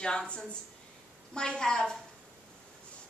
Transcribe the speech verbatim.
Johnson's might have